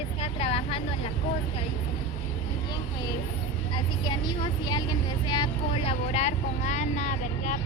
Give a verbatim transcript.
Está trabajando en la costa, dice. Muy bien, pues, así que amigos, si alguien desea colaborar con Ana, ¿verdad?